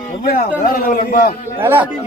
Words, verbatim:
வேற லெவல் நண்பா.